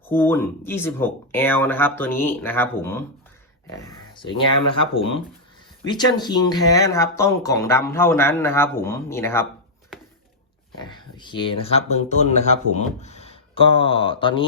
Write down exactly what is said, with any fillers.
คูณ ยี่สิบหกแอล นะครับตัวนี้นะครับผมสวยงามนะครับผมวิชั่นคิงแท้นะครับต้องกล่องดำเท่านั้นนะครับผมนี่นะครับโอเคนะครับเบื้องต้นนะครับผมก็ตอนนี้